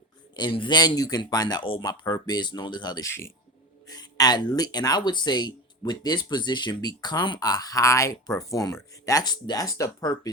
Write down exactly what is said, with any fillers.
And then you can find out, oh, my purpose and all this other shit. At least, and I would say with this position, become a high performer. That's that's the purpose.